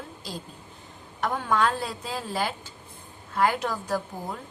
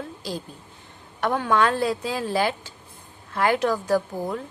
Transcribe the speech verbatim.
A B. अब हम मान लेते हैं let height of the pole